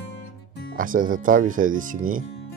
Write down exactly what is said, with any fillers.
Asal tetap bisa di sini.